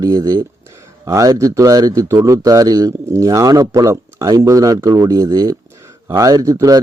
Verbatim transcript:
ஓடியது. ஆயிரத்தி தொள்ளாயிரத்தி தொண்ணூத்தாறில் ஞானப்பழம் ஐம்பது நாட்கள் ஓடியது. ஆயிரத்தி தொள்ளாயிரத்தி